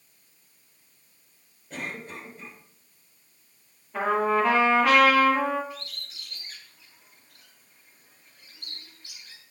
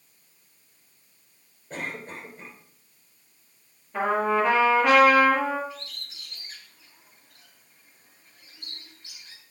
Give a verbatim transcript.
(no speech)